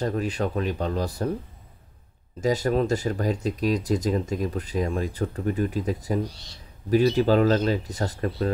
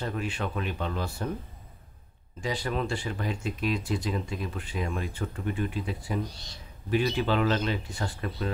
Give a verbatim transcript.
আশা করি সকলেই ভালো আছেন। দেশ এবং দেশের বাইরে থেকে যে যেখান থেকে বসে আমার এই ছোট্ট ভিডিওটি দেখছেন, ভিডিওটি ভালো লাগলে একটি সাবস্ক্রাইব করে